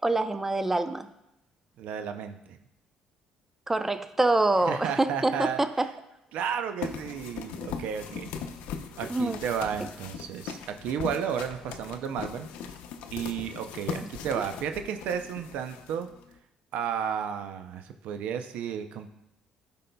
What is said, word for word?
o la gema del alma? La de la mente. Correcto. Claro que sí. Ok, ok. Aquí te va entonces. Aquí igual ahora nos pasamos de Malvern. Y ok, aquí se va. Fíjate que esta es un tanto, uh, se podría decir, com-